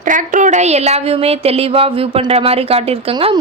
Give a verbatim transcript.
டிராக்டரோட எல்லா வியூமே தெளிவாக வியூ பண்ணுற மாதிரி காட்டியிருக்காங்க.